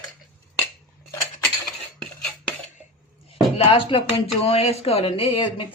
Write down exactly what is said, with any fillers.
లాస్ట్లో కొంచెం వేసుకోవాలండి.